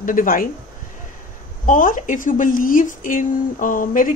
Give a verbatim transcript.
the divine, or if you believe in uh, meditation